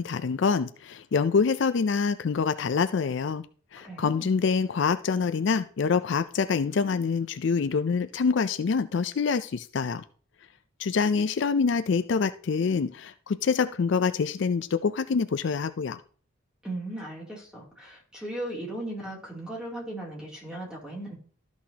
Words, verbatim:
다른 건 연구 해석이나 근거가 달라서예요. 그래. 검증된 과학 저널이나 여러 과학자가 인정하는 주류 이론을 참고하시면 더 신뢰할 수 있어요. 주장의 실험이나 데이터 같은 구체적 근거가 제시되는지도 꼭 확인해 보셔야 하고요. 음, 알겠어. 주요 이론이나 근거를 확인하는 게 중요하다고 했는데.